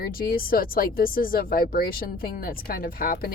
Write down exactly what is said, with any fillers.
energies. So it's like this is a vibration thing that's kind of happening